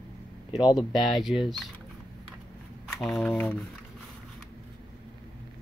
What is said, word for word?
Get all the badges. Um,